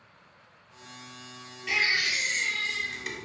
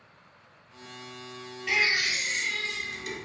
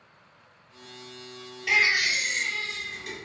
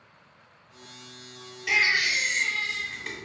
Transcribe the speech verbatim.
(no speech)